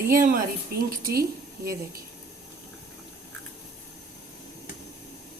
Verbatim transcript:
ये हमारी pink T, ये देखिए